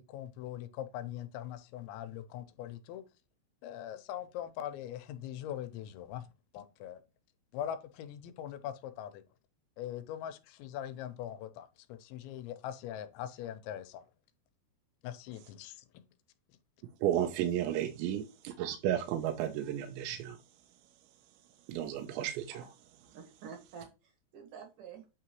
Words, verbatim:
complots, les compagnies internationales, le contrôle et tout, euh, ça, on peut en parler des jours et des jours. Hein. Donc, euh, voilà à peu près l'idée pour ne pas trop tarder. Et dommage que je suis arrivé un peu en retard, parce que le sujet, il est assez, assez intéressant. Merci, Petit. Pour en finir, Lady, j'espère qu'on ne va pas devenir des chiens dans un proche futur. Tout à fait.